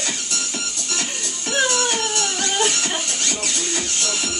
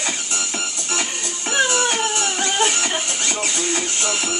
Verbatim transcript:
Shuffle it, shuffle